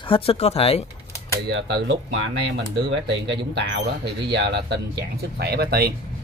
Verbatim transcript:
hết sức có thể. Thì từ lúc mà anh em mình đưa bé Tiền ra Vũng Tàu đó thì bây giờ là tình trạng sức khỏe bé Tiền